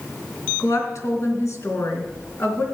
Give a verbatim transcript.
Gluck told them his story, of which